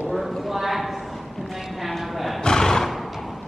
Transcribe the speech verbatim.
Relax and then count back.